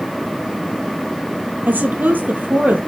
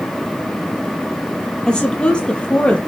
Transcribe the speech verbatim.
I suppose the fourth